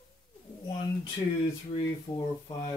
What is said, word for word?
one, two, three, four, five.